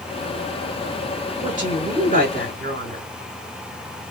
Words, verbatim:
What do you mean by that, Your Honor?